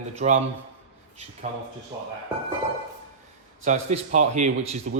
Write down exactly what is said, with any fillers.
The drum should come off just like that. So it's this part here which is the